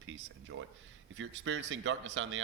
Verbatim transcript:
peace and joy. If you're experiencing darkness on the